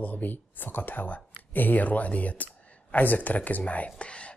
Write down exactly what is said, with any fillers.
الله بي فقط هوى. ايه هي الرؤى ديت؟ عايزك تركز معايا.